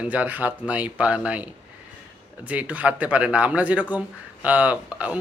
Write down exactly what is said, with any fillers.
যার হাত নাই পা নাই, যে একটু হাঁটতে পারে না, আমরা যেরকম